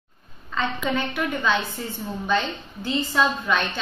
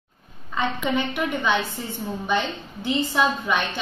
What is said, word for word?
At Connector Devices Mumbai, these are bright